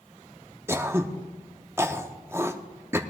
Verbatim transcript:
(no speech)